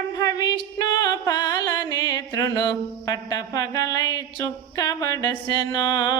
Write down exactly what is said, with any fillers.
Brahma Vishnu పాలనేత్రులు పట్టపగలై చుక్కబడసెను.